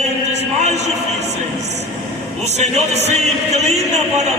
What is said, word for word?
Dos mais difíceis. O Senhor se inclina para